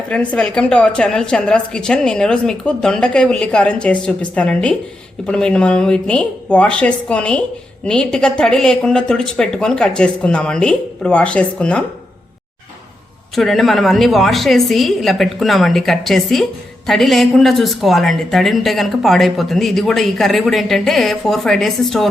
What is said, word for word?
Friends welcome to our channel Chandra's kitchen. నేను ఈరోజు మీకు దొండకాయ ఉల్లి కారం చేసి చూపిస్తానండి. ఇప్పుడు మీరు మనం వీటిని వాష్ చేసుకొని నీట్గా తడి లేకుండా తుడిచి పెట్టుకొని కట్ చేసుకుందామండి. ఇప్పుడు వాష్ చేసుకుందాం. చూడండి, మనం అన్ని వాష్ చేసి ఇలా పెట్టుకున్నామండి. కట్ చేసి తడి లేకుండా చూసుకోవాలండి. తడి ఉంటే కనుక పాడైపోతుంది. ఇది కూడా ఈ కర్రీ కూడా ఏంటంటే ఫోర్ ఫైవ్ డేస్ స్టోర్